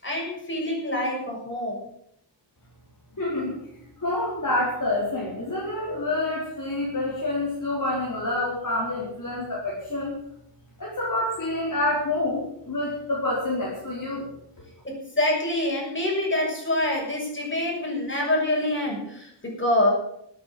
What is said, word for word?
and feeling like a home. Oh, that's the essence, isn't it? Where it's very patient, slow burning love, family influence, affection. It's about feeling at home with the person next to you. Exactly, and maybe that's why this debate will never really end because